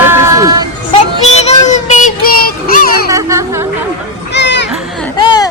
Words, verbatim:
Ba't pinong baby?